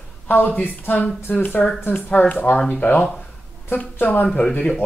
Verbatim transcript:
How distant certain stars are니까요. 특정한 별들이